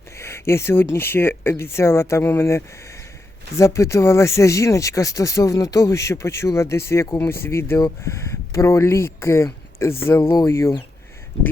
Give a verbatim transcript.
Я сьогодні ще обіцяла, там у мене запитувалася жіночка стосовно того, що почула десь в якомусь відео про ліки з лою